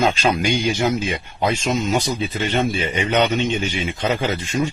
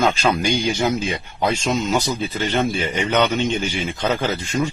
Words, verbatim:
akşam ne yiyeceğim diye, ay sonu nasıl getireceğim diye, evladının geleceğini kara kara düşünür.